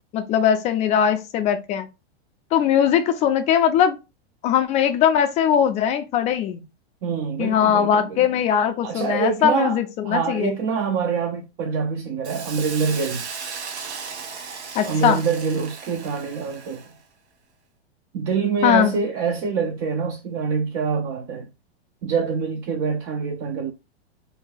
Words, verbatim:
मतलब ऐसे निराश से बैठे हैं, तो म्यूजिक सुन के मतलब हम एकदम ऐसे वो हो जाएं खड़े ही हम्म, कि बिल्कुल हाँ बिल्कुल वाकई में बिल्कुल। यार कुछ अच्छा सुना है, एक ऐसा ना, म्यूजिक सुनना हाँ चाहिए। एक ना हमारे यहाँ एक पंजाबी सिंगर है अमरिंदर गिल। अच्छा। अमरिंदर गिल उसके गाने गाते हैं, दिल में हाँ। ऐसे ऐसे लगते हैं ना उसके गाने, क्या बात है। जद मिल के बैठांगे ता गल